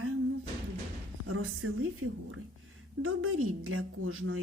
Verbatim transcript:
розсели фігури. Доберіть для кожної